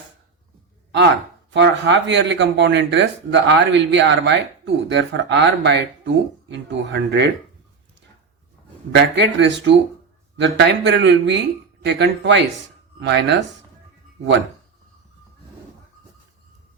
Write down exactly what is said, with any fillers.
R. For half yearly compound interest, the R will be R by two. Therefore, R by two into one hundred bracket raised to, the time period will be taken twice, minus one.